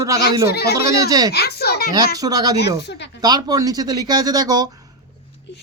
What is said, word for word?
টাকা দিল। কত টাকা দিয়েছে? একশো টাকা দিল। তারপর নিচেতে লেখা আছে দেখো